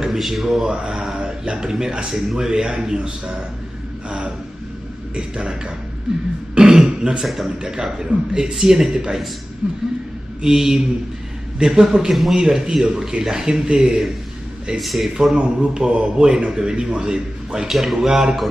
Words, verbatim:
que me llevó a la primera, hace nueve años a, a estar acá. Uh-huh. No exactamente acá, pero uh-huh. eh, sí en este país. Uh-huh. Y después porque es muy divertido, porque la gente eh, se forma un grupo bueno, que venimos de cualquier lugar, con